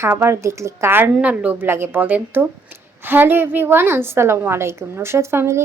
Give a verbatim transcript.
খাবার দেখলে কার না লোভ লাগে বলেন তো। হ্যালো এভরিওয়ান, আসসালামু আলাইকুম। নুসরাত ফ্যামিলি